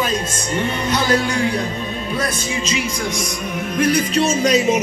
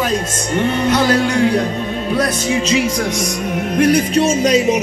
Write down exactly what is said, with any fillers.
place. Hallelujah. Bless you, Jesus. We lift your name on